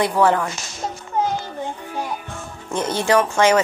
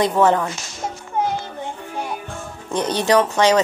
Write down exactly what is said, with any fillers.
Leave what on? To play with it. You don't play with